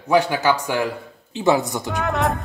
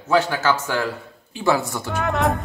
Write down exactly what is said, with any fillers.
właśnie na kapsel i bardzo za to dziękuję.